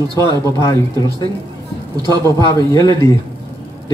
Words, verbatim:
Utwa Baba interesting. Utwa Baba Yeladi.